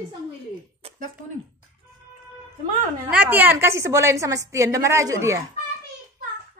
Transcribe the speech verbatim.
Nah Tian, kasih sebolain sama si Tian, udah merajuk dia.